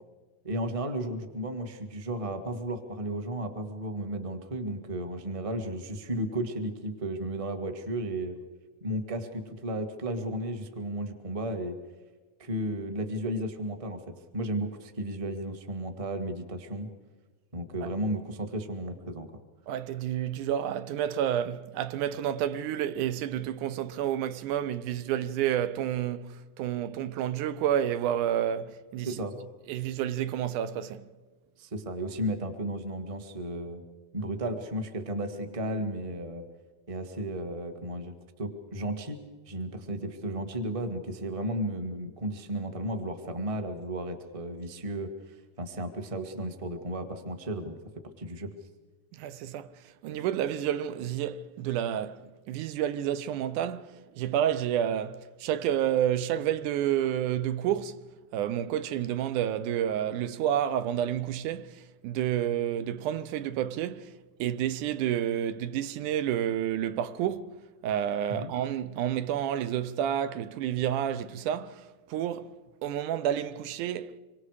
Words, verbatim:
Et en général, le jour du combat, moi, je suis du genre à pas vouloir parler aux gens, à pas vouloir me mettre dans le truc. Donc, euh, en général, je, je suis le coach et l'équipe. euh, Je me mets dans la voiture et mon casque toute la, toute la journée jusqu'au moment du combat et que de la visualisation mentale, en fait. Moi, j'aime beaucoup tout ce qui est visualisation mentale, méditation. Donc, euh, Ouais. vraiment me concentrer sur le moment présent, quoi. Ouais, t'es du, du genre à te mettre, euh, à te mettre dans ta bulle et essayer de te concentrer au maximum et de visualiser euh, ton, ton, ton plan de jeu, quoi, et voir, euh, C'est d'ici- ça. et visualiser comment ça va se passer. C'est ça. Et aussi me mettre un peu dans une ambiance euh, brutale, parce que moi je suis quelqu'un d'assez calme et, euh, et assez, euh, comment dire, plutôt gentil. J'ai une personnalité plutôt gentille de base, donc essayer vraiment de me, me conditionner mentalement à vouloir faire mal, à vouloir être euh, vicieux. Enfin, c'est un peu ça aussi dans les sports de combat, à pas se mentir, donc ça fait partie du jeu. Ouais, c'est ça. Au niveau de la visual- de la visualisation mentale, j'ai pareil, j'ai euh, chaque, euh, chaque veille de, de course, euh, mon coach il me demande euh, de, euh, le soir, avant d'aller me coucher, de, de prendre une feuille de papier et d'essayer de, de dessiner le, le parcours euh, en, Mhm. en mettant les obstacles, tous les virages et tout ça, pour au moment d'aller me coucher